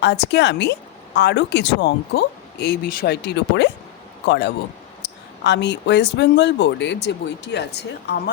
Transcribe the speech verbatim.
আজকে আমি আরও কিছু অঙ্ক এই বিষয়টির উপরে করাবো। আমি ওয়েস্ট বেঙ্গল বোর্ডের যে বইটি আছে আমার